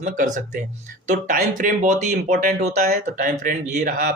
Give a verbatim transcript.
में कर सकते हैं। तो टाइम फ्रेम बहुत ही इंपॉर्टेंट होता है। तो टाइम फ्रेम ये रहा